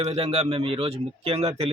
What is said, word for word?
విధంగా మేము ఈరోజు ముఖ్యంగా తెలి